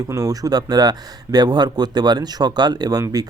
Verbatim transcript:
কোনো ওষুধ আপনারা ব্যবহার করতে পারেন সকাল এবং বিকাল